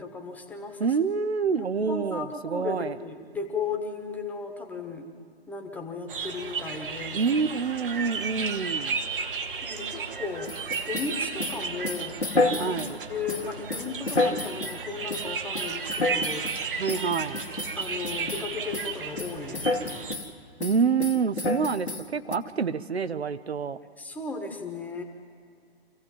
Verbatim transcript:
とかもしてますし、うーん、そんなおお、すところごい。でレコーディングの多分何かもやってるみたいで、うんうんうんうん。で結構土日とかもはい。そういう、まあ、イベントとかのためにこうなるかわかんないですけど、はいはい。あの出かけてることが多いですね。うーん、そうなんですか。結構アクティブですね、じゃあ割と。そうですね。